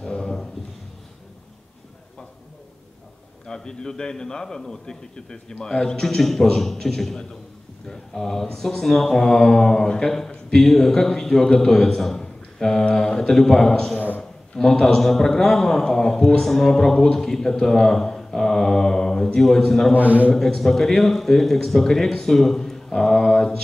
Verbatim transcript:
А від людей не надо, ну, тих, які ты снимаешь? Чуть-чуть позже, чуть-чуть. А, собственно, а, как, как видео готовится? А, это любая ваша монтажная программа. А по самообработке это а, делаете нормальную экспокоррекцию. А,